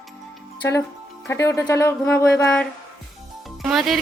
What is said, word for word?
চলো খাটে ওঠো, চলো ঘুমাবো এবার। আমাদের